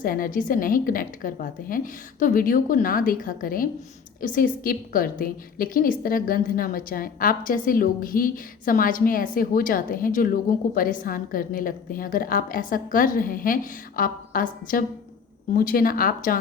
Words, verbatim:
Energy से नहीं connect कर पाते हैं तो वीडियो को ना देखा करें, उसे स्किप कर दें, लेकिन इस तरह गंध ना मचाएं। आप जैसे लोग ही समाज में ऐसे हो जाते हैं जो लोगों को परेशान करने लगते हैं। अगर आप ऐसा कर रहे हैं, आप जब मुझे ना आप जान